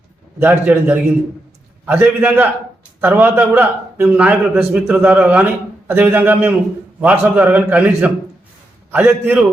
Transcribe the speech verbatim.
దాడి చేయడం జరిగింది. అదేవిధంగా తర్వాత కూడా మేము నాయకుల ప్రెస్ మిత్రుల ద్వారా కానీ అదేవిధంగా మేము వాట్సాప్ ద్వారా కానీ ఖండించినాం. అదే తీరు